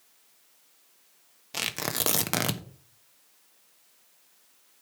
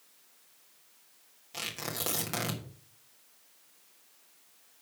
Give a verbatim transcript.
(no speech)